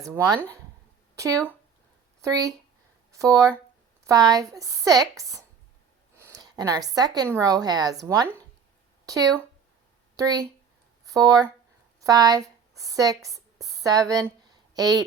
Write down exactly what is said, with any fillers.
One, two, three, four, five, six. And our second row has one, two, three, four, five, six, seven, eight,